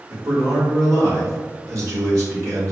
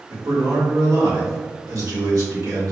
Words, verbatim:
and Bernard were alive as Joyce began